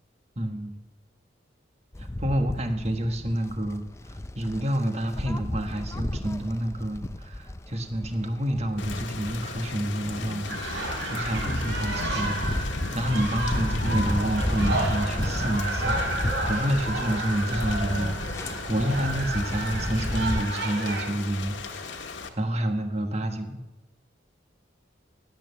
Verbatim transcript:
嗯，不过我感觉就是那个乳料的搭配的话，还是有挺多那个，就是挺多味道的，就挺多可选的味道的，就是还会挺好吃的。然后你到时候出来的话，我也会去试一试，我会去做这种不同的乳料。我一般就只加生抽、油葱、料酒里面，然后还有那个八九。